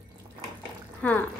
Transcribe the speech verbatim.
हाँ,